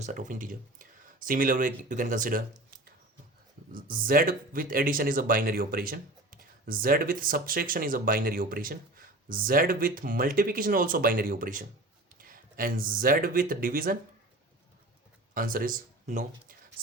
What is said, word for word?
set of integer. Similarly, you can consider Z with addition is a binary operation. Z with subtraction is a binary operation. Z with multiplication also binary operation. And Z with division, answer is no.